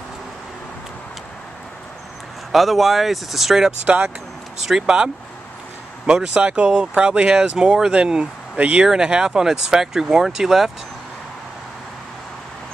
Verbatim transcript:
Otherwise, it's a straight up stock Street Bob. Motorcycle probably has more than a year and a half on its factory warranty left.